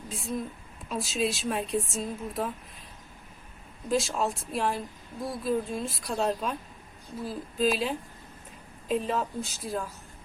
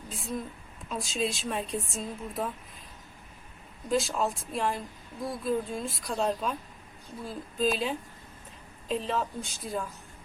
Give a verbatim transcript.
bizim alışveriş merkezinin burada beş altı, yani bu gördüğünüz kadar var. Bu böyle elli altmış lira